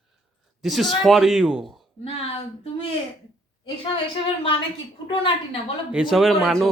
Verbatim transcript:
This is for you. না তুমি এসব এসবের মানে কি? কুটোনাটি না, বলো এসবের মানে